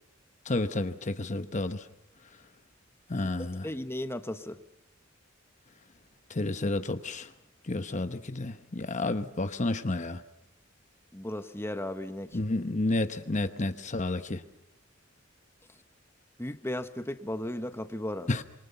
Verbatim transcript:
Tabii tabii tek ısırıkta alır. Ha, Ve ineğin atası. Triceratops diyor sağdaki de. Ya abi baksana şuna ya. Burası yer abi inek. N- Net net net sağdaki. Büyük beyaz köpek balığıyla kapibara.